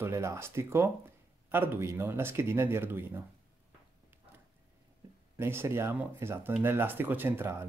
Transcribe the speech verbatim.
l'elastico, Arduino, la schedina di Arduino. La inseriamo, esatto, nell'elastico centrale.